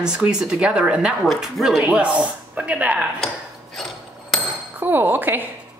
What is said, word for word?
and squeezed it together, and that worked really nice. well. Look at that. Cool, okay.